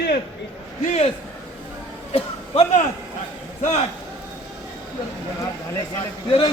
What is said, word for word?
तीस पन्नास साठ